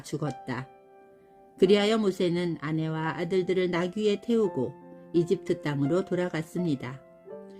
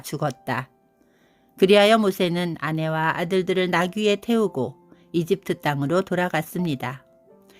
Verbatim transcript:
죽었다. 그리하여 모세는 아내와 아들들을 나귀에 태우고 이집트 땅으로 돌아갔습니다.